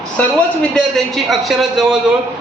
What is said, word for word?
सर्वच विद्यार्थ्यांची अक्षरात जवळजवळ